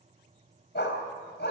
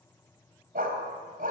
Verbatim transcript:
(no speech)